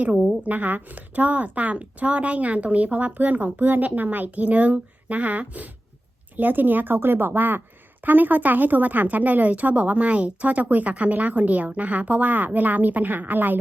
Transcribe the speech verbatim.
รู้นะคะช่อตามช่อได้งานตรงนี้เพราะว่าเพื่อนของเพื่อนแนะนำมาอีกทีนึงนะคะแล้วทีเนี้ยเขาก็เลยบอกว่าถ้าไม่เข้าใจให้โทรมาถามฉันได้เลยช่อบอกว่าไม่ช่อจะคุยกับคาเมล่าคนเดียวนะคะเพราะว่าเวลามีปัญหาอะไร